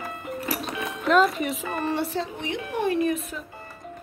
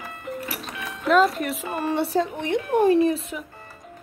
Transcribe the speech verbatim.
Ne yapıyorsun? Onunla sen oyun mu oynuyorsun?